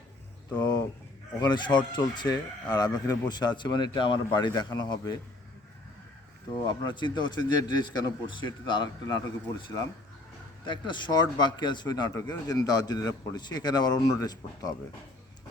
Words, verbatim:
তো ওখানে শর্ট চলছে আর আমি এখানে বসে আছি, মানে এটা আমার বাড়ি দেখানো হবে। তো আপনারা চিন্তা করছেন যে ড্রেস কেন পড়ছি, এটা তো আর একটা নাটকে পড়েছিলাম, তো একটা শর্ট বাকি আছে ওই নাটকের জন্য দেওয়ার জন্য এটা পড়েছি। এখানে আবার অন্য ড্রেস পড়তে হবে,